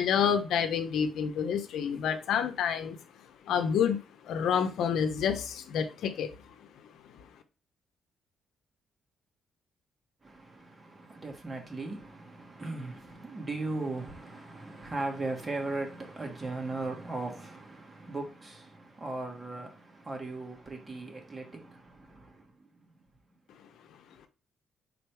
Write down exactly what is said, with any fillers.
Love diving deep into history, but sometimes a good rom com is just the ticket. Definitely. Do you have a favorite uh, genre of books, or uh, are you pretty eclectic?